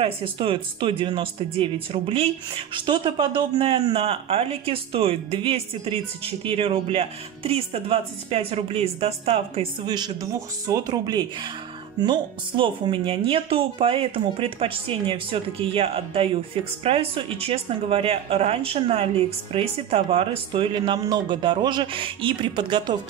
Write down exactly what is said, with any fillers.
прайсе стоит сто девяносто девять рублей. Что-то подобное на Алике стоит двести тридцать четыре рубля, триста двадцать пять рублей с доставкой свыше двухсот рублей. Ну, слов у меня нету, поэтому предпочтение все-таки я отдаю фикс-прайсу. И, честно говоря, раньше на Алиэкспрессе товары стоили намного дороже. И при подготовке